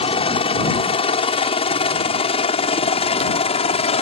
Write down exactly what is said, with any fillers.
(no speech)